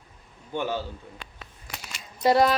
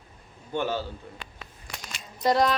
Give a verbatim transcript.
बोला अजून तुम्ही. तर